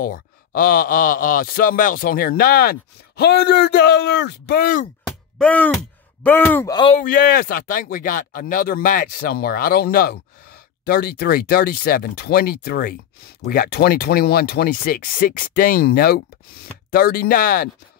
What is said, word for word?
more. Uh, uh, uh, something else on here. nine hundred dollars. Boom, boom, boom. Oh, yes. I think we got another match somewhere. I don't know. thirty-three, thirty-seven, twenty-three. We got twenty, twenty-one, twenty-six, sixteen. Nope. thirty-nine.